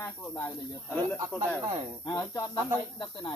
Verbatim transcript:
Aku dah ada je. Aku dah. Ah, cakap dah dah tu nak.